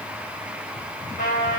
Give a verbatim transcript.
(no speech)